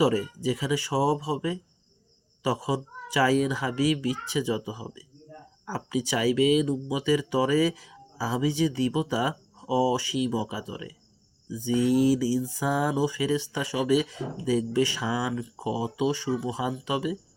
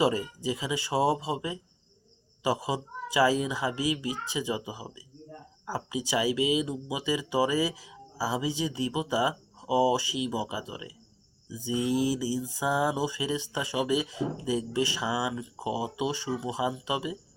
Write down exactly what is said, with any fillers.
উত্তরে যেখানে সব হবে তখন চাইয়েন হাবিব ইচ্ছে যত হবে। আপনি চাইবেন উম্মতের তরে, আমি যে দিব তা অসীম অকাতরে। জিন ইনসান ও ফেরেস্তা সবে দেখবে শান কত সুমহান তবে।